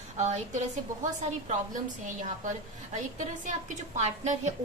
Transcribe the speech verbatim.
एक तरह से बहुत सारी प्रॉब्लम्स है यहाँ पर। एक तरह से आपके जो पार्टनर है